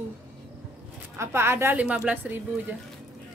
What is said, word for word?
Apa ada lima belas ribu aja.